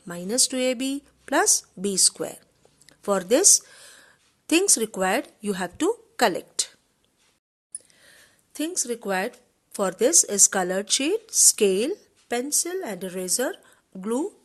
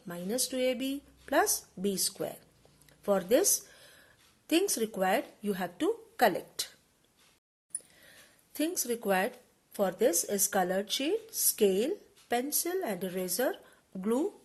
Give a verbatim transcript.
minus two A B plus B square. For this, things required you have to collect. Things required for this is colored sheet, scale, pencil and eraser, glue